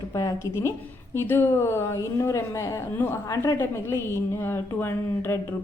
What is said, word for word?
ರೂಪಾಯಿ ಹಾಕಿದ್ದೀನಿ. ಇದು ಇನ್ನೂರು M A hundred M ಎಗ್ಲಿ to hundred rupees